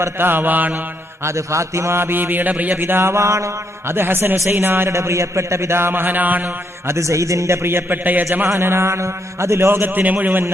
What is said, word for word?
ഭർത്താവാണ്, അത് ഫാത്തിമ ബീവിയുടെ പ്രിയ പിതാവാണ്, അത് ഹസൻ ഹുസൈനാരുടെ പ്രിയപ്പെട്ട പിതാമഹനാണ്, അത് സെയ്ദിന്റെ പ്രിയപ്പെട്ട യജമാനനാണ്, അത് ലോകത്തിന് മുഴുവൻ